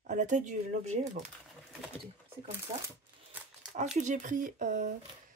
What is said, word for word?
à la taille de l'objet. Bon, écoutez, c'est comme ça. Ensuite, j'ai pris euh,